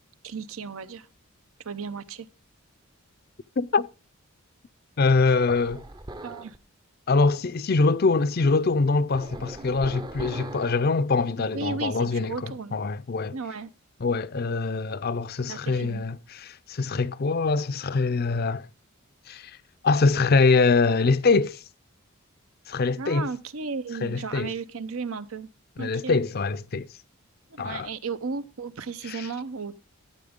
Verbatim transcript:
cliquer, on va dire. Tu vois bien moitié. Euh, alors, si, si je retourne, si je retourne dans le passé, parce que là, j'ai plus, j'ai pas, j'ai vraiment pas envie d'aller Oui, dans, dans, oui, dans si tu une école. retournes. Ouais, ouais, Ouais, ouais. Euh, alors, ce serait, réfléchis bien. euh, ce serait quoi? Ce serait, euh, ah, ce serait euh, les States. Ce serait les States. Ah, ok. Ce serait les Genre States. American Dream un peu. Mais les Ok. States, ouais, les States. Ouais. Ah, Et, et où, où précisément? Où?